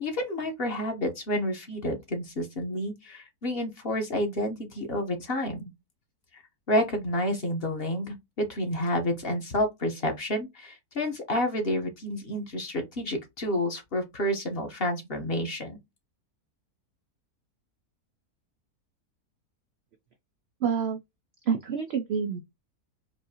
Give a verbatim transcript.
Even micro habits, when repeated consistently, reinforce identity over time. Recognizing the link between habits and self perception turns everyday routines into strategic tools for personal transformation. Well, I couldn't agree more.